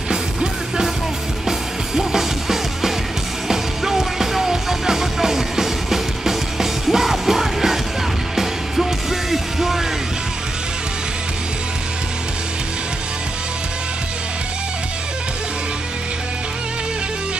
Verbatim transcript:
(no speech)